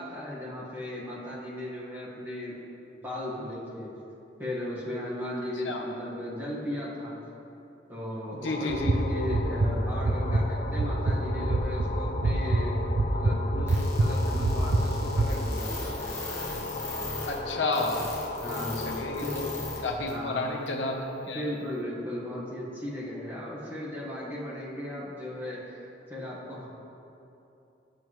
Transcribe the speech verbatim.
आता है जहाँ पे माता जी ने जो है अपने बाल धुले थे, फिर उसमें हनुमान जी ने अच्छा। मतलब जल पिया था। तो जी और जी जी। ये अ, बाण गंगा कहते हैं, माता जी ने जो है उसको अपने मतलब धनुष मतलब धनुष बाण से उसको प्रकट किया था। अच्छा। हाँ चलिए, ये तो काफी हाँ पौराणिक जगह बन गया है। बिल्कुल बिल्कुल, बहुत ही अच्छी जगह है। और फिर जब आगे बढ़ेंगे आप जो है, फिर आपको